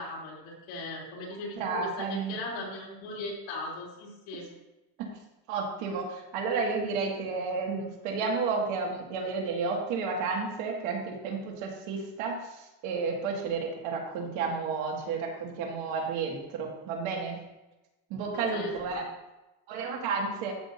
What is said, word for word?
perché come dicevi tu questa Brava. chiacchierata mi ha un po' orientato, sì, sì. Ottimo. Allora io direi che mm, speriamo che, um, di avere delle ottime vacanze, che anche il tempo ci assista e poi ce le rec- raccontiamo, ce le raccontiamo al rientro, va bene? In bocca al lupo, eh? Buone vacanze!